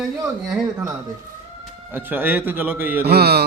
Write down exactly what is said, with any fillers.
ਨਹੀਂ ਹੋ ਗਈਆਂ ਇਹ ਥਣਾ ਤੇ ਅੱਛਾ ਇਹ ਤੇ ਚਲੋ ਕਈ ਵਾਰੀ ਹਾਂ